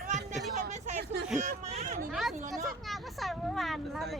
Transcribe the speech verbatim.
วันนี้เป็นไม่ใส่สุดงามมานี่นะเสือเนาะงามก็ใส่เมื่อวานแล้ว